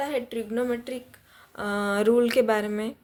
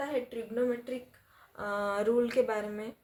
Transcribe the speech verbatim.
है trigonometric rule के बारे में।